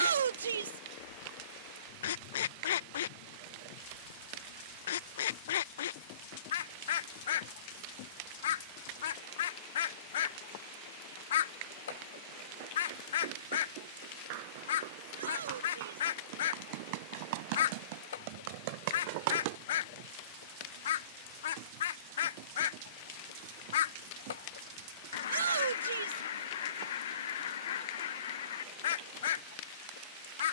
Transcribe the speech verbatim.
Oh, jeez.